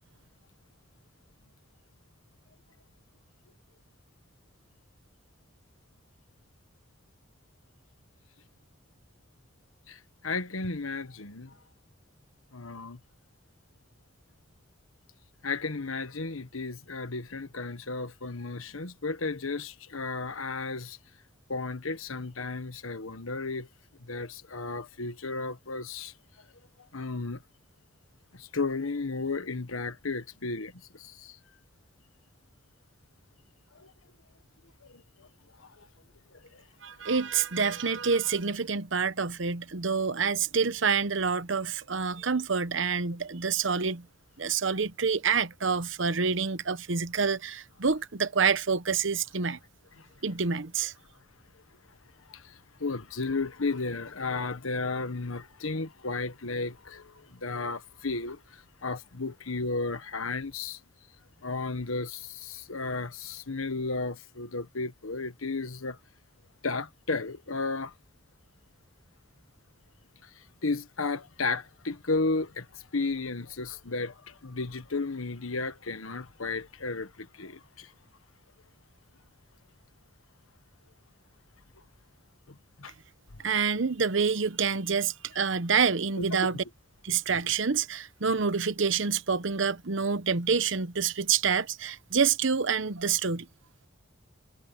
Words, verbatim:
I can imagine. Uh, I can imagine it is uh, different kinds of emotions, but I just uh, as pointed. Sometimes I wonder if that's a future of us um, storing more interactive experiences. It's definitely a significant part of it, though I still find a lot of uh, comfort and the solid solitary act of uh, reading a physical book. The quiet focus is demand. It demands. Oh, absolutely. There, uh, there are nothing quite like the feel of book your hands on the s- uh, smell of the paper. It is uh, tactile. Uh, it is a tactical experiences that digital media cannot quite uh, replicate. And the way you can just uh, dive in without any distractions, no notifications popping up, no temptation to switch tabs, just you and the story.